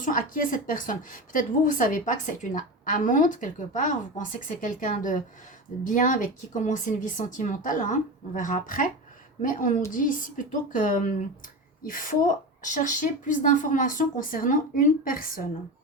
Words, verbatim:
à qui est cette personne. Peut-être vous, vous ne savez pas que c'est une amante quelque part, vous pensez que c'est quelqu'un de bien avec qui commencer une vie sentimentale, hein, on verra après. Mais on nous dit ici plutôt qu'il hum, faut chercher plus d'informations concernant une personne.